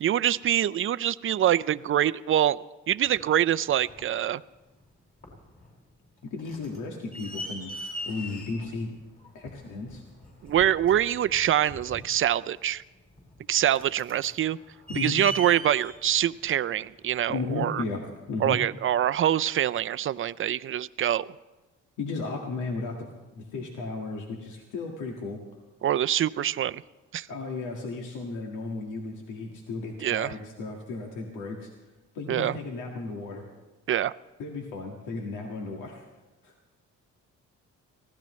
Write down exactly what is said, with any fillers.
You would just be, you would just be like the great, well, you'd be the greatest, like, uh... You could easily rescue people from deep sea accidents. Where, where you would shine is, like, salvage. Like, salvage and rescue. Because you don't have to worry about your suit tearing, you know, mm-hmm. or, yeah. mm-hmm. or like a, or a hose failing or something like that. You can just go. You just Aquaman without the, the fish towers, which is still pretty cool. Or the super swim. Oh yeah, so you swim at a normal human speed, still get tired yeah. and stuff, still gotta take breaks. But you yeah. can take a nap in the water. Yeah. It'd be fun. Take a nap in the water.